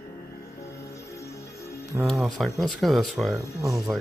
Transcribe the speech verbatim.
And I was like, let's go this way. I was like,